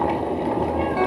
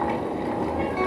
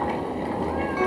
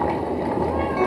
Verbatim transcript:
(no speech)